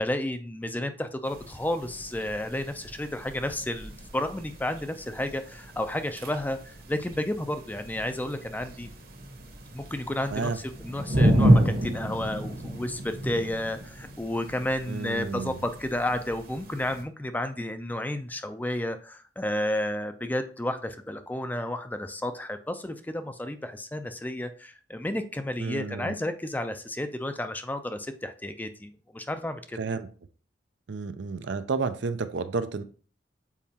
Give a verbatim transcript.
الاقي الميزانيه بتاعتي ضربت خالص، الاقي نفسي اشتريت الحاجه نفس ال... برغم ان يبقى عندي نفس الحاجه او حاجه شبهها لكن بجيبها برضه. يعني عايز اقول لك انا عندي ممكن يكون عندي نوع نوع نوع مكانتين قهوه وسبرتايه وكمان بظبط كده قاعده، وممكن ممكن يبقى عندي نوعين شوايه بجد، واحده في البلكونه واحده للسطح. بصرف كده مصاريف بحسها نسريه من الكماليات. انا إمم، عايز اركز على الاساسيات دلوقتي علشان اقدر اسد احتياجاتي ومش عارف اعمل كده. فهمتك. إمم، إمم، أنا طبعًا فهمتك وقدّرت